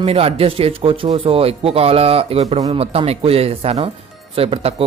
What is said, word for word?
మీరు అడ్జస్ట్ చేసుకోవచ్చు. సో ఎక్కువ కావాలా, ఇప్పుడు మొత్తం ఎక్కువ చేసేసాను. సో ఇప్పుడు తక్కువ